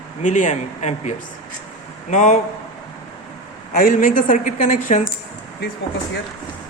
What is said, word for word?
milliamperes. Now I will make the circuit connections. Please focus here.